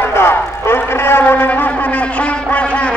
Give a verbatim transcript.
Entriamo negli ultimi cinque giri.